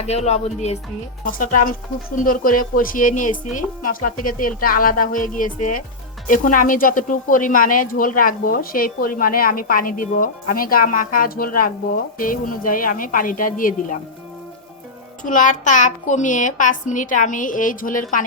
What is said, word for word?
আগেও লবণ দিয়েছি। মশলাটা আমি খুব সুন্দর করে কষিয়ে নিয়েছি, মশলা থেকে তেলটা আলাদা হয়ে গিয়েছে। এখন আমি যতটুকু পরিমাণে ঝোল রাখবো সেই পরিমাণে আমি পানি দিব। আমি গা মাখা ঝোল রাখবো, সেই অনুযায়ী আমি পানিটা দিয়ে দিলাম। চুলার তাপ কমিয়ে পাঁচ মিনিট আমি এই ঝোলের পানি